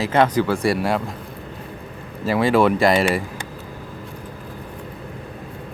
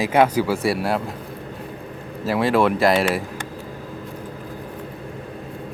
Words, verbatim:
เก้าสิบเปอร์เซ็นต์นะครับยังไม่โดนใจเลย